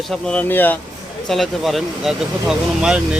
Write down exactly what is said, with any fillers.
আপনারা নিয়ে চালাতে পারেন, যাতে কোথাও কোনো মায়ের নেই।